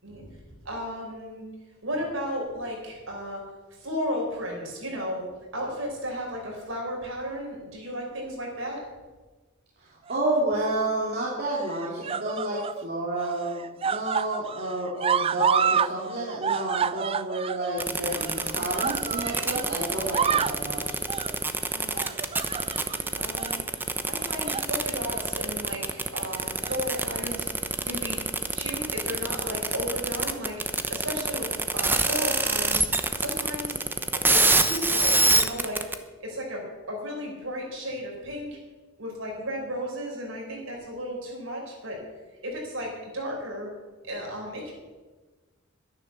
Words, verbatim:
Y um, what about, like, uh, floral prints, you know, outfits that have, like, a flower pattern? Do you like things like that? Oh well, not that much. Don't like floral. No, or or dogs or something. No, I don't wear like um, patterns in my clothes. I don't like that one. Um, I find polka dots and, like, um, floral patterns can be cute if they're not, like, overdone, like, especially with, uh, floral patterns, sometimes it's too bright, you know, like, it's like a a really bright shade of pink with, like, red roses, and I think that's a little too much, but if it's, like, darker, uh, um, it